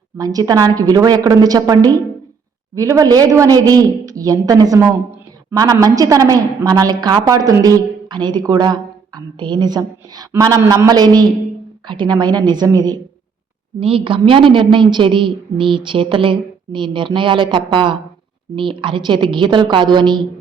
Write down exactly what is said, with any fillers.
మంచితనానికి విలువ ఎక్కడుంది చెప్పండి? విలువ లేదు అనేది ఎంత నిజమో, మన మంచితనమే మనల్ని కాపాడుతుంది అనేది కూడా అంతే నిజం. మనం నమ్మలేని కఠినమైన నిజం ఇది. నీ గమ్యాన్ని నిర్ణయించేది నీ చేతలే, నీ నిర్ణయాలే తప్ప నీ అరిచేతి గీతలు కాదు అని